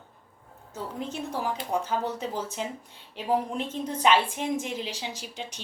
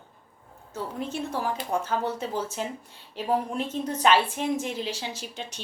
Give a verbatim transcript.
তো উনি কিন্তু তোমাকে কথা বলতে বলছেন এবং উনি কিন্তু চাইছেন যে রিলেশনশিপটা ঠিক